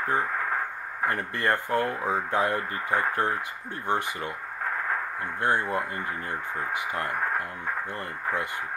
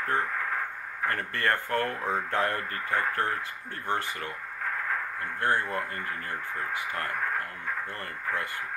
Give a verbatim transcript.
and a B F O or diode detector. It's pretty versatile and very well engineered for its time. I'm really impressed with